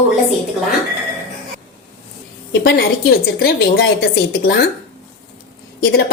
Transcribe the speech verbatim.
உள்ள சேர்த்துக்கலாம். இப்ப நறுக்கி வச்சிருக்கிற வெங்காயத்தை சேர்த்துக்கலாம். இதுல